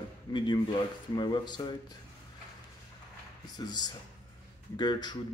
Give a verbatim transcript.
medium blog to my website. This is Gertrude